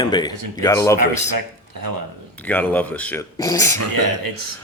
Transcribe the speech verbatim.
Can be. You gotta love I this. I respect the hell out of it. You gotta love this shit. Yeah, it's...